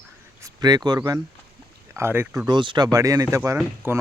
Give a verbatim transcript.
spray করবেন আর একটু ডোজটা বাড়িয়ে নিতে পারেন কোনো